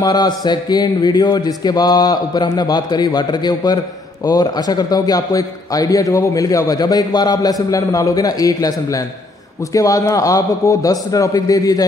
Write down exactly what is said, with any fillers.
हमारा second video जिसके बाद ऊपर हमने बात करी वाटर के ऊपर, और आशा करता हूँ कि आपको एक आइडिया जो है वो मिल गया होगा। जब एक बार आप लेसन प्लान बना लोगे ना, एक लेसन प्लान, उसके बाद ना आपको दस टॉपिक दे दिए जाए